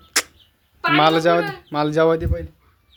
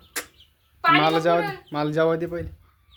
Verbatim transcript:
मला जाऊ दे मला जाऊ दे पहिले